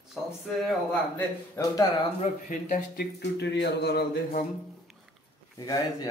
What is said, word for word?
सबसे अब हामीले एउटा राम्रो फ्यान्टास्टिक ट्युटोरियल गराउँदै छौं गाइस।